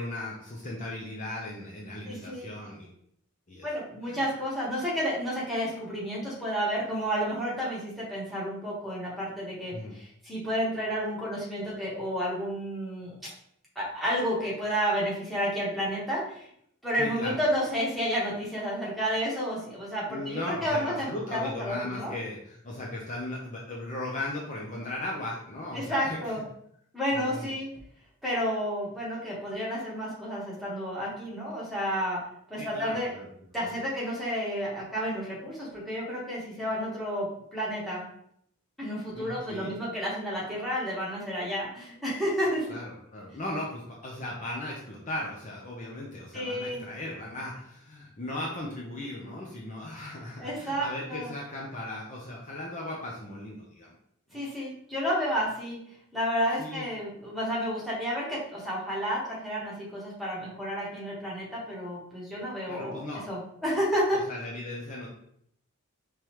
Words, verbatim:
una sustentabilidad en en Sí, sí. alimentación y y eso. Bueno, muchas cosas. No sé qué de no sé qué descubrimientos pueda haber, como a lo mejor ahorita me hiciste pensar un poco en la parte de que Ujú. si pueden traer algún conocimiento que o algún a algo que pueda beneficiar aquí al planeta. Por el Sí, momento claro. no sé si haya noticias acerca de eso o si o sea, porque yo creo No, que en vamos absoluto, enfocado digo, nada más ¿no? que, o sea, que están b rogando por encontrar agua, ¿no? O sea que Exacto. Bueno, ujú. sí, pero bueno, que podrían hacer más cosas estando aquí, ¿no? O sea, pues Sí, tratar claro, de claro. de hacer de que no se acaben los recursos, porque yo creo que si se van a otro planeta en un futuro, Ujú, pues lo sí. mismo que le hacen a la Tierra, le van a hacer allá. Claro, claro. No, no, pues, o sea, van a explotar, o sea, obviamente, o sea, van a Sí. extraer, van a no a contribuir, ¿no? Sino a a ver qué Exacto. sacan para, o sea, jalando agua para su molino, digamos. Sí, sí, yo lo veo así. La verdad es Sí. que, o sea, me gustaría ver que, o sea, ojalá trajeran así cosas para mejorar aquí en el planeta, pero, pues, yo no Pero, pues, veo no. eso. O sea, la evidencia no